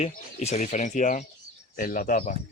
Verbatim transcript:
y se diferencia en la tapa.